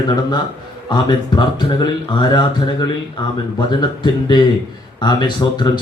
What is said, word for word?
നടന്ന ആമേൻ പ്രാർത്ഥനകളിൽ, ആരാധനകളിൽ ആമേൻ വചനത്തിന്റെ ആമേൻ സ്തോത്രം